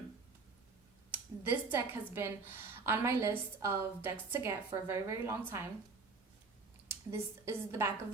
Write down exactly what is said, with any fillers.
This deck has been on my list of decks to get for a very, very long time. This is the back of